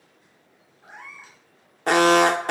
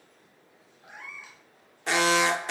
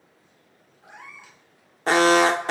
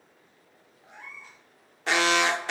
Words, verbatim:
(no speech)